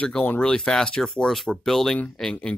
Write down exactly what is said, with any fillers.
are going really fast here for us. We're building and, and